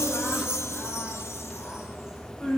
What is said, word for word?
(no speech)